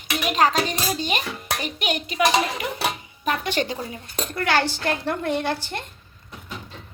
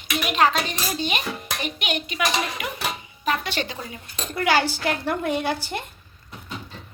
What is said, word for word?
এবার ঢাকা দিয়ে দেবো, দিয়ে একটু এইটটি পার্সেন্ট একটু ভাতটা সেদ্ধ করে নেবো। একটু রাইসটা একদম হয়ে গেছে।